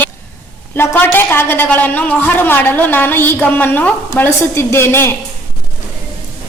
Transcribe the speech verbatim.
ಲಕೋಟೆ ಕಾಗದಗಳನ್ನು ಮೊಹರು ಮಾಡಲು ನಾನು ಈ ಗಮ್ಮನ್ನು ಬಳಸುತ್ತಿದ್ದೇನೆ.